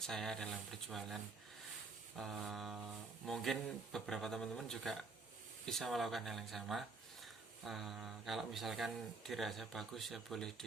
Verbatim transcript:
saya dalam berjualan. Uh, mungkin beberapa teman-teman juga bisa melakukan hal yang sama. Uh, kalau misalkan dirasa bagus ya boleh di